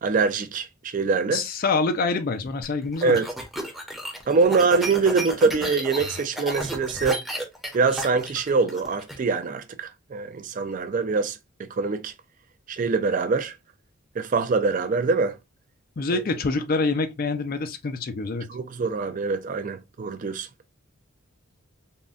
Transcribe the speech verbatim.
alerjik şeylerle. Sağlık ayrı bahis. Ona saygımız evet. var. Ama onun haricinde de bu tabii yemek seçme meselesi biraz sanki şey oldu. Arttı yani artık. Ee, insanlarda biraz ekonomik şeyle beraber, refahla beraber değil mi? Özellikle çocuklara yemek beğendirmede sıkıntı çekiyoruz. Evet. Çok zor abi. Evet aynen. Doğru diyorsun.